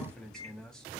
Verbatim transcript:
confidence in us.